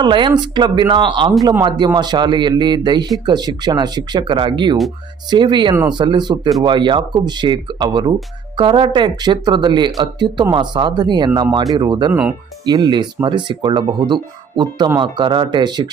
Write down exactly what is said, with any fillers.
Lions ಕ್ಲಬ್ಬಿನ ಆಂಗ್ಲ ಮಾಧ್ಯಮ ಶಾಲೆಯಲ್ಲಿ ದೈಹಿಕ ಶಿಕ್ಷಣ ಶಿಕ್ಷಕರಾಗಿಯೂ ಸೇವೆಯನ್ನು ಸಲ್ಲಿಸುತ್ತಿರುವ ಯಾಕೂಬ್ ಶೇಖ್ ಅವರು ಕರಾಟೆ ಕ್ಷೇತ್ರದಲ್ಲಿ ಅತ್ಯುತ್ತಮ ಸಾಧನೆಯನ್ನ ಮಾಡಿರುವುದನ್ನು ಇಲ್ಲಿ ಸ್ಮರಿಸಿಕೊಳ್ಳಬಹುದು. ಉತ್ತಮ ಕರಾಟೆ ಶಿಕ್ಷಣ